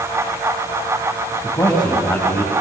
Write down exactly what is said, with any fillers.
The question, I believe,